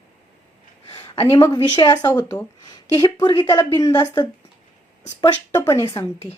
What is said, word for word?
आणि मग विषय असा होतो की ही पोरगी त्याला बिनधास्त स्पष्टपणे सांगते